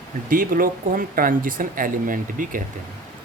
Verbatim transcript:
D block को हम transition element भी कहते हैं।